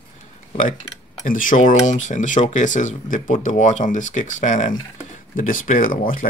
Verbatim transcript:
like in the showrooms, in the showcases, they put the watch on this kickstand and they display the watch like